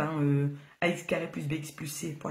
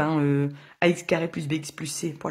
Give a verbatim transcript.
hein, euh, ax carré plus bx plus c pour